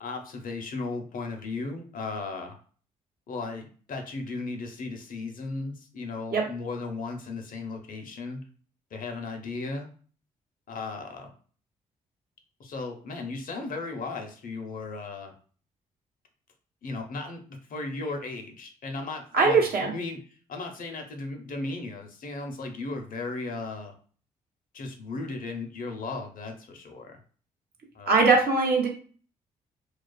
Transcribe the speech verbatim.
observational point of view, uh, like that you do need to see the seasons, you know, Yep. more than once in the same location to have an idea. Uh, so man, you sound very wise for your, uh, you know, not in- for your age. And I'm not I like, I understand. mean, I'm not saying that to dem- demean you. It sounds like you are very, uh, just rooted in your love. That's for sure. I Uh, definitely